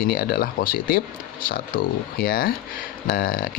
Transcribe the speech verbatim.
Ini adalah positif satu ya. Nah,